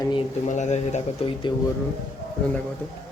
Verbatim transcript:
आणि तुम्हाला दाखवतो इथे वरून वरून दाखवतो